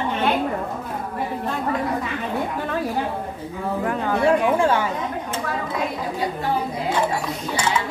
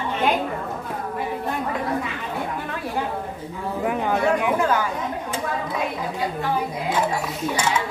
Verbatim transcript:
Nó nói vậy đó. Ra ngồi